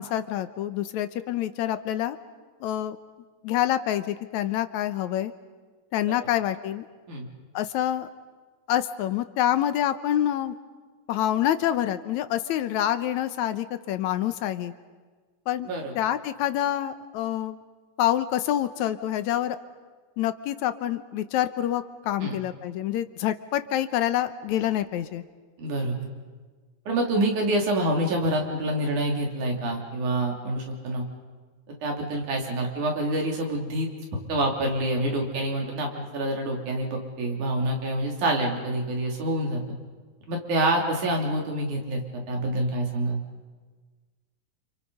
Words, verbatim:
असाच राहतो. दुसऱ्याचे पण विचार आपल्याला अ, घ्यायला पाहिजे, की त्यांना काय हवंय, त्यांना काय बरोबर. वाटेल, हं. असं असतं. मग त्यामध्ये आपण अ, भावनाच्या भरात म्हणजे असेल राग येणं साहजिकच आहे, माणूस आहे. पण बरोबर. त्यात एखादा अ, पाऊल कसं उचलतो ह्याच्यावर नक्कीच आपण विचारपूर्वक काम हं. केलं पाहिजे. म्हणजे झटपट काही करायला गेलं नाही पाहिजे. बरोबर. पण मग तुम्ही कधी असा भावनेच्या भरात कुठला निर्णय घेतलाय का? किंवा म्हणू शकतो ना, तर त्याबद्दल काय सांगाल? किंवा कधीतरी असं बुद्धीच फक्त वापरली आहे, म्हणजे डोक्याने म्हणतो ना आपण, चला जरा डोक्याने बघते, भावना काय म्हणजे सायलेंट कधी-कधी असं होऊन जातं. तर मग त्या तसे अनुभव तुम्ही घेतलेत का? त्याबद्दल काय सांगाल?